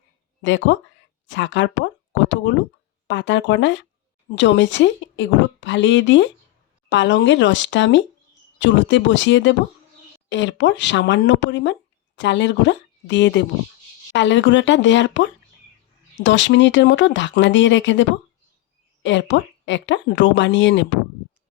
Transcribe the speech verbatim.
দেখো ছাকার পর কতগুলো পাতার কণা জমেছে, এগুলো ফালিয়ে দিয়ে পালংয়ের রসটা আমি চুলোতে বসিয়ে দেব। এরপর সামান্য পরিমাণ চালের গুঁড়া দিয়ে দেব। চালের গুঁড়াটা দেওয়ার পর দশ মিনিটের মতো ঢাকনা দিয়ে রেখে দেব। এরপর একটা ডো বানিয়ে নেব।